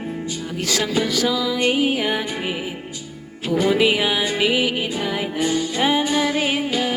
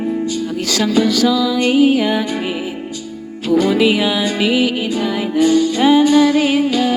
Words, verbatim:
Ang isang punsong iyakin, punihan ni inay na na rin.